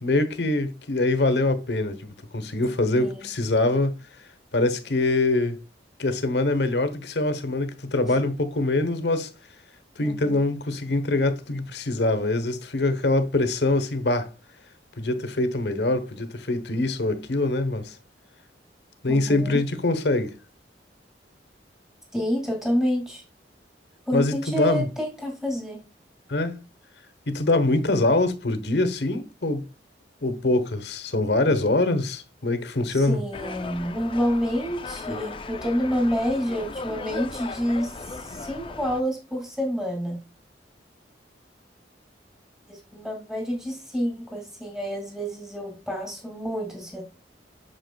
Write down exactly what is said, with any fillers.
meio que, que aí valeu a pena. Tipo, tu conseguiu fazer o que Sim. precisava. Parece que, que a semana é melhor do que se é uma semana que tu trabalha um pouco menos, mas tu inte- Uhum. não conseguiu entregar tudo que precisava. Aí às vezes tu fica com aquela pressão assim, bah, podia ter feito melhor, podia ter feito isso ou aquilo, né? Mas nem sempre a Uhum. gente consegue. Sim, totalmente. O Mas e tu importante dá, é tentar fazer. né? E tu dá muitas aulas por dia, sim? Ou, ou poucas? São várias horas? Como é que funciona? Sim, é, normalmente eu tô numa média ultimamente de cinco aulas por semana. Uma média de cinco, assim, aí às vezes eu passo muito, assim,